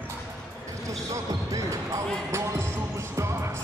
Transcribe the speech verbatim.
I was born a superstar.